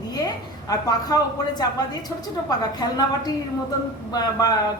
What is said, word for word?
দিয়ে আর পাখা উপরে চাপা দিয়ে ছোট ছোট পাখা খেলনা বাটির মতন